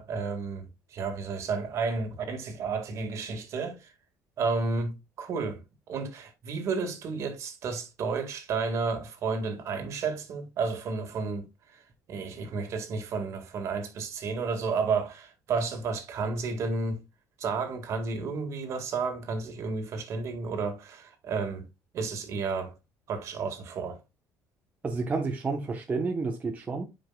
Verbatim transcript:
ähm, ja, wie soll ich sagen, ein einzigartige Geschichte. Ähm, cool. Und wie würdest du jetzt das Deutsch deiner Freundin einschätzen? Also von, von ich, ich möchte jetzt nicht von, von eins bis zehn oder so, aber was, was kann sie denn sagen? Kann sie irgendwie was sagen? Kann sie sich irgendwie verständigen? Oder ähm, ist es eher praktisch außen vor? Also sie kann sich schon verständigen, das geht schon.